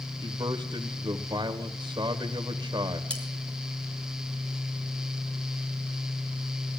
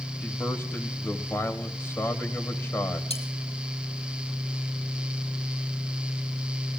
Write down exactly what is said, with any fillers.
She burst into the violent sobbing of a child.